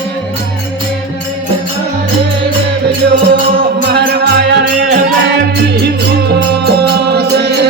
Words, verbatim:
મરવાયા રે